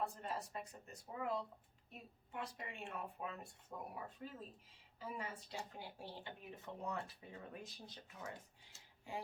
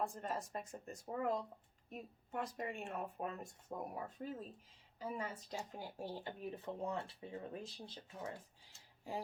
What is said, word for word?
positive aspects of this world, you prosperity in all forms flow more freely. And that's definitely a beautiful want for your relationship, Taurus.